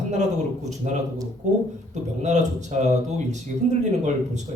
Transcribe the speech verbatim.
한나라도 그렇고 주나라도 그렇고 또 명나라조차도 일식이 흔들리는 걸 볼 수가